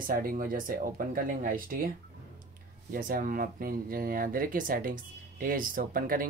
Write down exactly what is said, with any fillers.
Setting को जैसे open कर लेंगे गाइस, ठीक है। जैसे हम अपनी यहाँ दे रखिए सेटिंग्स, ठीक है, जिससे ओपन करेंगे